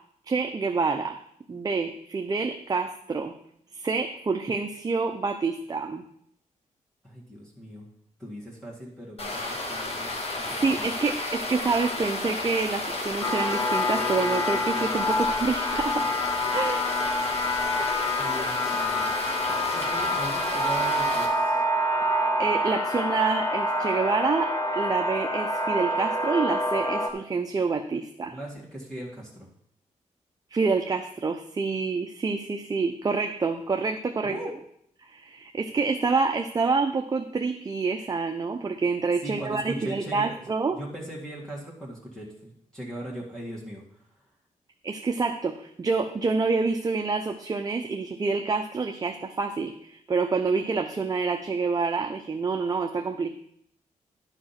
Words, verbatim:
Che Guevara. B. Fidel Castro. C. Fulgencio Batista. Ay, Dios mío. Tú dices fácil, pero Sí, es que, es que sabes, pensé que las opciones eran distintas, pero no creo que sí es un poco complicado. Eh, la opción A es Che Guevara, la B es Fidel Castro y la C es Fulgencio Batista. Voy a decir que es Fidel Castro. Fidel Castro, sí, sí, sí, sí, correcto, correcto, correcto. Es que estaba, estaba un poco tricky esa, ¿no? Porque entre Sí, Che cuando Guevara y escuché Fidel Che, yo Castro, pensé Fidel Castro, cuando escuché Che Guevara, yo, ay, Dios mío. es que exacto, yo, yo no había visto bien las opciones y dije Fidel Castro, dije, ah, está fácil. Pero cuando vi que la opción A era Che Guevara, dije, no, no, no, está complicado.